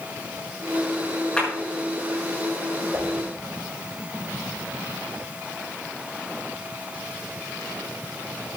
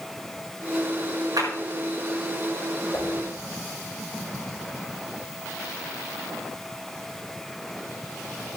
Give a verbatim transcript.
(no speech)